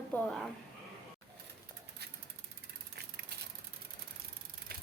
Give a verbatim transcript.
പോകാം.